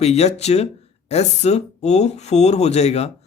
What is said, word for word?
तो H S O four हो जाएगा।